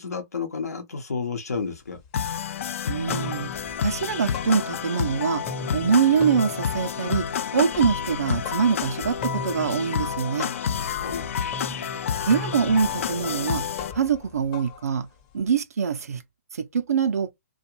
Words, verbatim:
だったのかなと想像しちゃうんですが。うーん、柱が太い建物は重い屋根を支えたり、多くの人が集まる場所だったことが多いんですよね。部屋が多い建物は家族が多いか、儀式やせ積極など